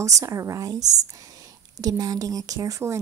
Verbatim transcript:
also arise, demanding a careful and